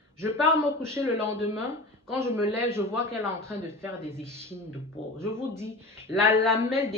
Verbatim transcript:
Je pars me coucher le lendemain. Quand je me lève, je vois qu'elle est en train de faire des échines de porc. Je vous dis, la lamelle des